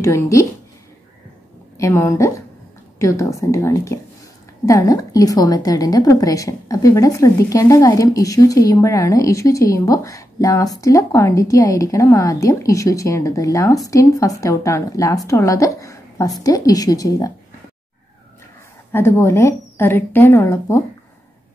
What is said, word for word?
Twenty amount two thousand കാണിക്കുക. ഇതാണ് LIFO മെത്തേഡിൻ്റെ preparation. അപ്പോൾ ഇവിടെ ശ്രദ്ധിക്കേണ്ട കാര്യം ഇഷ്യൂ ചെയ്യുമ്പോഴാണ്, ഇഷ്യൂ ചെയ്യുമ്പോൾ ലാസ്റ്റിലെ ക്വാണ്ടിറ്റി ആയിരിക്കണം ആദ്യം ഇഷ്യൂ ചെയ്യേണ്ടത്. ലാസ്റ്റ് ഇൻ ഫസ്റ്റ് ഔട്ടാണ്, ലാസ്റ്റ് ഉള്ളത് ഫസ്റ്റ് ഇഷ്യൂ ചെയ്ത. അതുപോലെ റിട്ടേൺ ഉള്ളപ്പോൾ